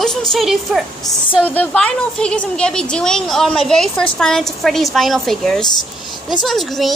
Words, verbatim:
Which one should I do first? So the vinyl figures I'm going to be doing are my very first Five Nights at Freddy's vinyl figures. This one's green.